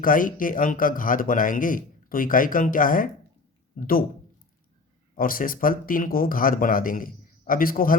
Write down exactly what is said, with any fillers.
इकाई के अंक का घात बनाएंगे तो इकाई का अंक क्या है दो और शेषफल तीन को घात बना देंगे। अब इसको हल